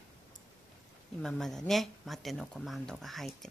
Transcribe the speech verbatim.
今まだね待てのコマンドが入って